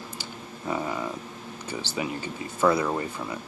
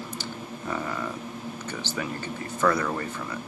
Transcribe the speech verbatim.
because uh, then you could be farther away from it.